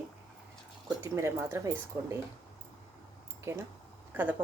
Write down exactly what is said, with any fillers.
కొత్తిమీర మాత్రం వేసుకోండి, ఓకేనా. కదప